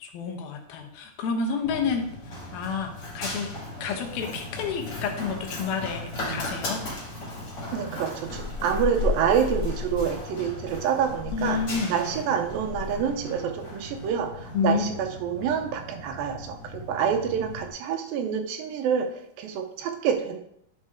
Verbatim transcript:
좋은 것 같아요. 그러면 선배는 아 가족 가족끼리 피크닉 같은 것도 주말에 가세요? 네, 그렇죠. 아무래도 아이들 위주로 액티비티를 짜다 보니까 음. 날씨가 안 좋은 날에는 집에서 조금 쉬고요. 음. 날씨가 좋으면 밖에 나가야죠. 그리고 아이들이랑 같이 할 수 있는 취미를 계속 찾게 된